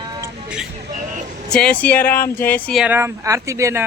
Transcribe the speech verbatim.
જય સિયારામ જય સિયારામ આરતી બેન